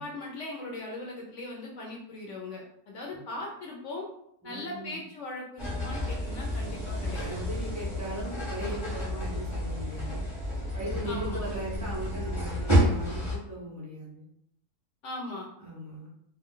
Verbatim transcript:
டிபார்ட்மெண்ட்ல எங்களுடைய அலுவலகத்திலேயே வந்து பணிபுரியறவங்க. அதாவது பார்த்திருப்போம். நல்ல பேச்சு வழக்கு இருக்குமான்னு கேட்டீங்கன்னா, கண்டிப்பா கிடையாது. உதவி கேட்கிற அளவுக்கு வயது வருமான்னு சொல்ல முடியாது. வயது ஆமா. முப்பது வயசு அவங்கள்ட்ட நம்ம கூட்டு போக முடியாது. ஆமா. ஆமா.